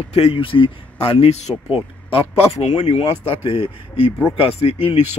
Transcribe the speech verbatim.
tell you say I need support. Apart from when he wants to start a, a broker say he needs support.